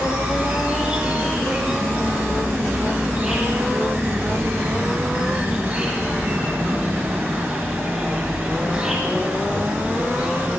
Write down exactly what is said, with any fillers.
(no speech)